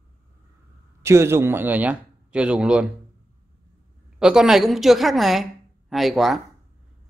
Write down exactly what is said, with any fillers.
Chưa dùng mọi người nhé, chưa dùng luôn. Ở con này cũng chưa khắc này, hay quá.